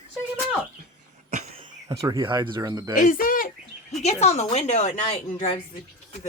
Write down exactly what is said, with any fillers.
Check him out. That's where he hides during the day. Is it? He gets yeah. on the window at night and drives the